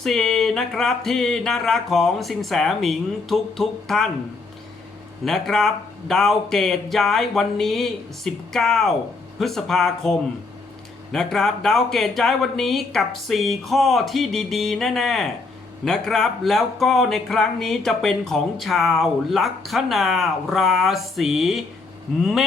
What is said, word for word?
สี่นะครับที่น่ารักของสินแสหมิงทุกทุกท่านนะครับดาวเกตย้ายวันนี้สิบเก้าพฤษภาคมนะครับดาวเกตย้ายวันนี้กับสี่ข้อที่ดีๆแน่ๆนะครับแล้วก็ในครั้งนี้จะเป็นของชาวลัคนาราศีเมษ